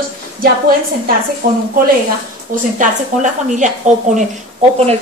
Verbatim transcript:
ya pueden sentarse con un colega o sentarse con la familia o con el, o con el